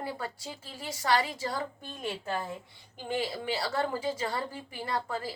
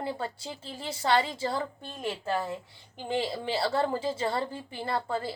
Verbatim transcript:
अपने बच्चे के लिए सारी जहर पी लेता है कि मैं मैं अगर मुझे जहर भी पीना पड़े